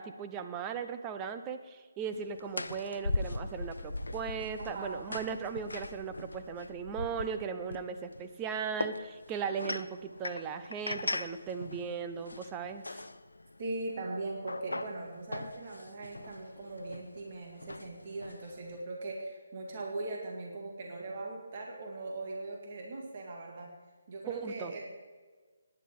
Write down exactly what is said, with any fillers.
tipo llamar al restaurante y decirles como, bueno, queremos hacer una propuesta, bueno, bueno, nuestro amigo quiere hacer una propuesta de matrimonio, queremos una mesa especial, que la alejen un poquito de la gente para que no estén viendo, ¿vos sabes? Sí, también, porque, bueno, tú sabes que la monja es también como bien tímida en ese sentido, entonces yo creo que mucha bulla también como que no le va a gustar, o, no, o digo yo que, no sé, la verdad, yo creo Justo. que...